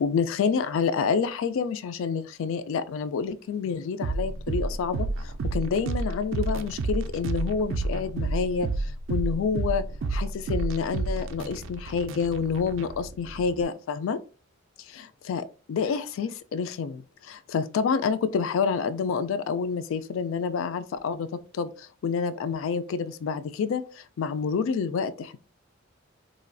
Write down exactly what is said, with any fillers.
وبنتخانق على أقل حاجة مش عشان الخناق، لأ، ما أنا باقول لِك كان بيغير عليّا بطريقة صعبة، وكان دايمًا عنده بقى مشكلة إن هو مش قاعد معايا، وإن هو حاسس إن أنا ناقصني حاجة، وإن هو منقّصني حاجة، فاهمة؟ فده إحساس رخم. فطبعًا أنا كنت باحاول على قد ما أقدر أول ما أسافر إن أنا بقى عارفة أقعد أطبطب، وإن أنا أبقى معاه وكده، بس بعد كده مع مرور الوقت ح